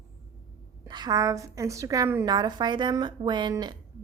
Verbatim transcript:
have Instagram notify them when